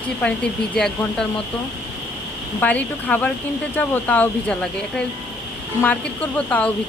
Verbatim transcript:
যে পানিতে ভিজে এক ঘন্টার মতো। বাড়ি একটু খাবার কিনতে যাবো তাও ভিজা লাগে, একটা মার্কেট করবো তাও ভিজা।